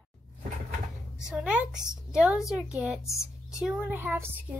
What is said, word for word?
So next, Dozer gets two and a half scoops